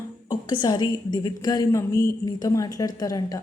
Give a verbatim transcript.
ఒక్కసారి దివిత్ గారి మమ్మీ నీతో మాట్లాడతారంట.